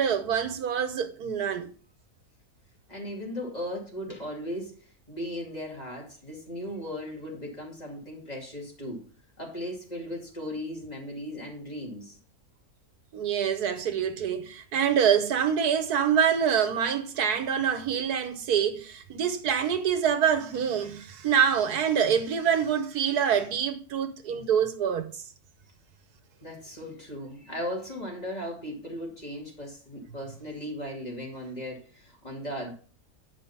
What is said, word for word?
once was none. And even though Earth would always be in their hearts, this new world would become something precious too. A place filled with stories, memories, and dreams. Yes, absolutely. And uh, someday someone uh, might stand on a hill and say, "This planet is our home now," and everyone would feel a deep truth in those words. That's so true. I also wonder how people would change pers- personally while living on their on the